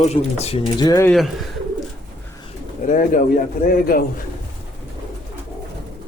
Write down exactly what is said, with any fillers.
Nic się nie dzieje. Regał jak regał.